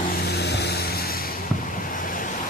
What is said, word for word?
(no speech)